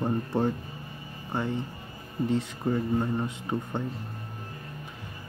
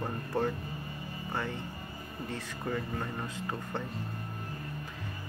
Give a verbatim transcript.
one fourth pi d squared minus two five.